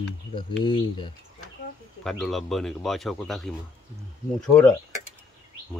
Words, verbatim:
Udah ghê rồi. Phát đồ là bờ này có bao châu cô ta khi mà. Một chút rồi.